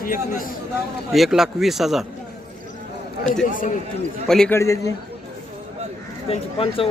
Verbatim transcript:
एक लाख वीस हजार. पलीकडचे पंचावन्न